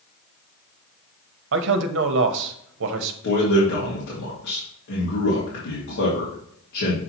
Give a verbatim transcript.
I counted no loss what I spoiled their Donald amongst, and grew up to be a clever, gentle